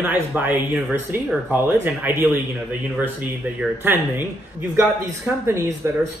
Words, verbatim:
Organized by a university or college, and ideally, you know, the university that you're attending, you've got these companies that are